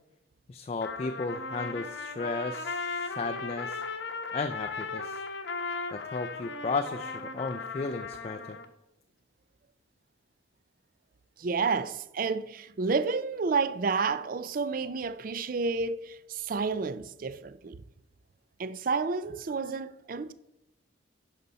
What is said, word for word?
You saw people handle stress, sadness, and happiness that help you process your own feelings better. Yes, and living like that also made me appreciate silence differently. And silence wasn't empty.